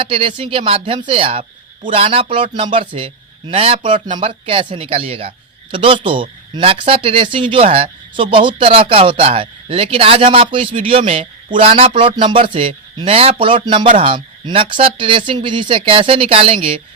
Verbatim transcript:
Tracing के माध्यम से आप पुराना प्लॉट नंबर से नया प्लॉट नंबर कैसे निकालिएगा। तो दोस्तों नक्शा ट्रेसिंग जो है सो बहुत तरह का होता है, लेकिन आज हम आपको इस वीडियो में पुराना प्लॉट नंबर से नया प्लॉट नंबर हम नक्शा ट्रेसिंग विधि से कैसे निकालेंगे